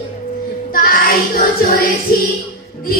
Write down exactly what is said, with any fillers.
তাই তো চলেছি